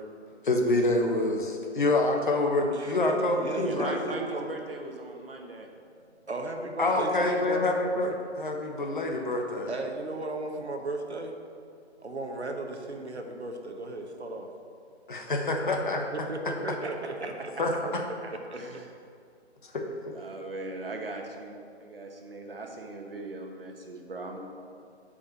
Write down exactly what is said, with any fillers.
His B-Day was you October. You October. Yeah, you right. My birthday was on Monday. Oh, happy birthday! Oh, okay, well, happy birthday, happy belated birthday. Hey, you know what I want for my birthday? I want Randall to sing me happy birthday. Go ahead, start off. Oh man, I got you. I got you, Nathan. I seen your video message, bro.